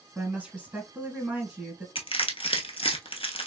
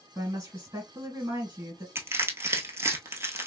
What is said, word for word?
So I must respectfully remind you that